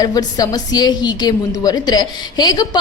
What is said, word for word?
server ಸಮಸ್ಯೆ ಹೀಗೆ ಮುಂದುವರೆದ್ರೆ ಹೇಗಪ್ಪ